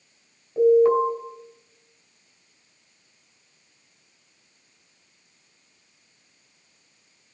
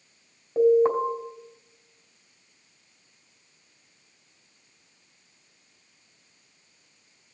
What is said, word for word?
(no speech)